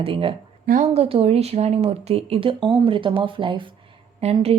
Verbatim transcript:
நான் உங்கள் தோழி சிவானி மூர்த்தி. இது ஓமிருதம் ஆஃப் லைஃப். நன்றி.